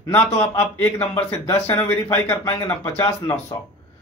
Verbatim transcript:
ना तो आप अब एक नंबर से दस चैनल वेरीफाई कर पाएंगे, ना पचास, ना सौ।